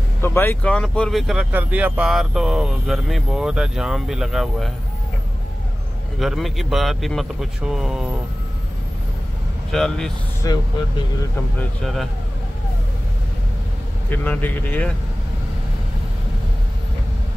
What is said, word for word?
तो भाई कानपुर भी कर, कर दिया पार। तो गर्मी बहुत है, जाम भी लगा हुआ है। गर्मी की बात ही मत पूछो, चालीस से ऊपर डिग्री टेम्परेचर है। कितना डिग्री है?